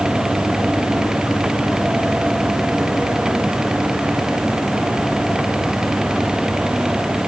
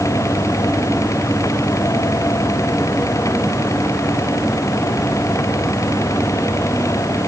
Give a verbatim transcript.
(no speech)